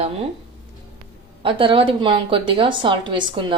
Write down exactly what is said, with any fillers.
ఆ తర్వాత ఇప్పుడు మనం కొద్దిగా సాల్ట్ వేసుకుందాం.